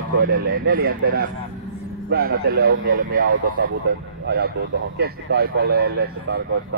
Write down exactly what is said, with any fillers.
Edelleen neljäntenä Väänäselle ongelmia, auto savuten ajautuu tuohon keskitaipaleelle, se tarkoittaa